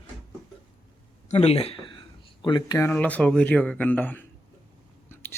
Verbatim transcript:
കണ്ടില്ലേ, കുളിക്കാനുള്ള സൗകര്യമൊക്കെ കണ്ടോ?